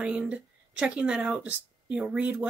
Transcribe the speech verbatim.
mind checking that out, just, you know, read what